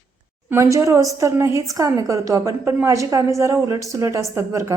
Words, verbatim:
म्हणजे रोज तर नाहीच कामे करतो आपण, पण माझी कामे जरा उलट सुलट असतात बरं का.